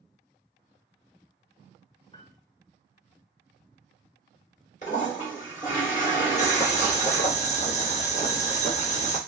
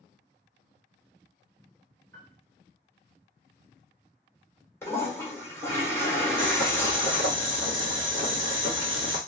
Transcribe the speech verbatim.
(no speech)